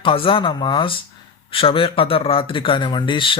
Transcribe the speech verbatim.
ఖజా నమాజ్, షబే కదర్ రాత్రి కానివ్వండి,